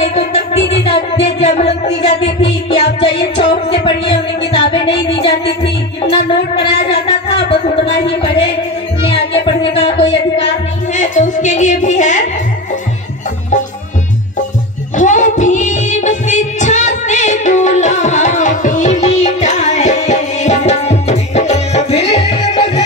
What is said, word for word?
तो तकदीरी नतीजे जब की जाती थी कि आप चाहिए चौक से पढ़िए, उन्हें किताबें नहीं दी जाती थी, ना नोट कराया जाता था, बस उतना ही पढ़े, उन्हें आगे पढ़ने का कोई अधिकार नहीं है। तो उसके लिए भी है वो भीम शिक्षा से गुलामी मिटाए।